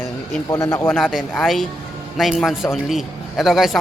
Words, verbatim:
info na nakuha natin ay nine months only. Ito guys,